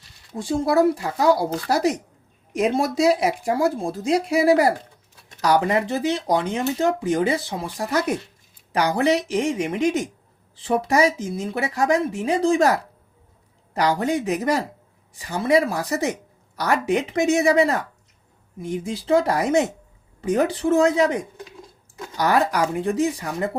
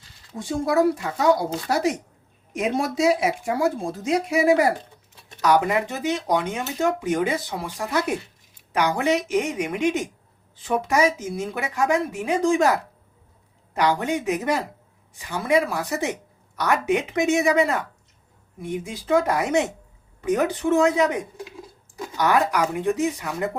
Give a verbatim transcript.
কুসুম গরম থাকা অবস্থাতেই এর মধ্যে এক চামচ মধু দিয়ে খেয়ে নেবেন। আপনার যদি অনিয়মিত পিরিয়ডের সমস্যা থাকে তাহলে এই রেমেডিটি সপ্তাহে তিন দিন করে খাবেন, দিনে দুইবার। তাহলেই দেখবেন সামনের মাসেতে আর ডেট পেরিয়ে যাবে না, নির্দিষ্ট টাইমেই পিরিয়ড শুরু হয়ে যাবে। আর আপনি যদি সামনে